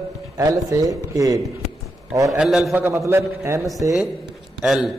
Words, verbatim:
L से के, और एल अल्फा का मतलब एम से एल।